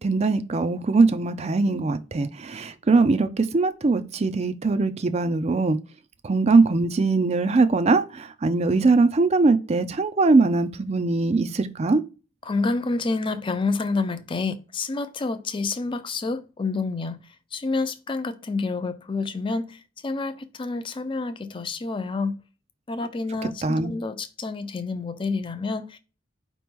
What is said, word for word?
된다니까. 어 그건 정말 다행인 것 같아. 그럼 이렇게 스마트워치 데이터를 기반으로 건강 검진을 하거나 아니면 의사랑 상담할 때 참고할 만한 부분이 있을까? 건강검진이나 병원 상담할 때 스마트워치 심박수, 운동량, 수면 습관 같은 기록을 보여주면 생활 패턴을 설명하기 더 쉬워요. 혈압이나 좋겠다. 심전도 측정이 되는 모델이라면